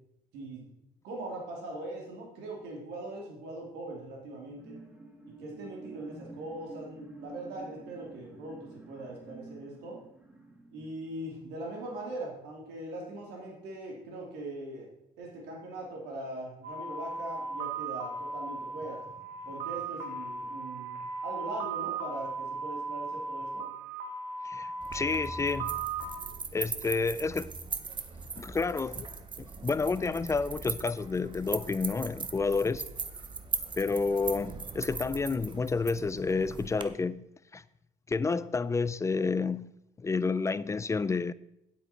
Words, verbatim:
si, ¿cómo habrá pasado eso? No creo que el jugador es un jugador joven relativamente y que esté metido en esas cosas. La verdad, espero que pronto se pueda esclarecer esto y de la mejor manera, aunque lastimosamente creo que este campeonato para Ramiro Vaca ya queda totalmente fuera, porque esto es un, un, algo largo, ¿no? Para que se pueda esclarecer todo esto. Sí, sí. Este, es que, claro, bueno, últimamente se ha dado muchos casos de, de doping, ¿no? En jugadores, pero es que también muchas veces he escuchado que, que no es tal vez eh, la, la intención de,